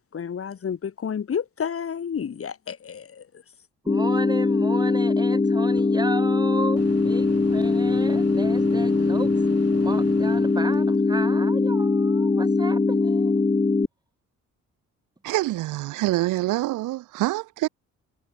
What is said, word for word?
Grand Rising Bitcoin Beauty. Yes. Morning, morning, Antonio. Big prayer. NASDAQ notes marked down the bottom. Hi, y'all. What's happening? Hello, hello, hello. Hump day.